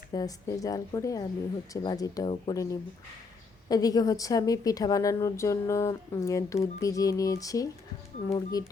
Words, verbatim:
আস্তে আস্তে জাল করে আমি হচ্ছে ভাজিটাও করে নিব। এদিকে হচ্ছে আমি পিঠা বানানোর জন্য দুধ ভিজিয়ে নিয়েছি। মুরগিটা